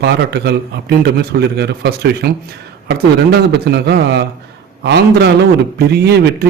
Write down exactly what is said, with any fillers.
பாராட்டுகள் அப்படின்ற மாதிரி சொல்லியிருக்காரு. ஃபர்ஸ்ட் விஷயம். அடுத்தது ரெண்டாவது பார்த்தீங்கன்னாக்கா, ஆந்திராவில் ஒரு பெரிய வெற்றி